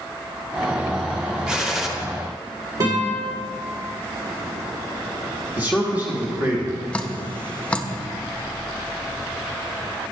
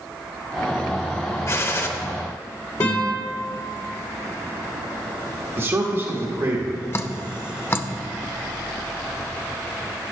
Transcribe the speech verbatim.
The surface of the crater